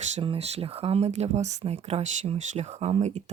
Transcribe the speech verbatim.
найлегшими шляхами для вас, найкращими шляхами і